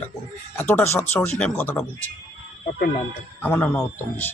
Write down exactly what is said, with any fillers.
করবে। এতটা সৎসাহসী নিয়ে আমি কথাটা বলছি। আপনার নামটা? আমার নাম নরোত্তম বিশ্বাস।